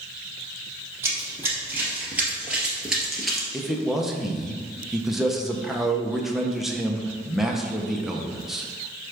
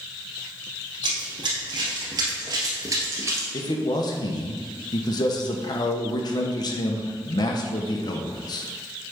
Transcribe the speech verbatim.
If it was he, he possesses a power which renders him master of the elements.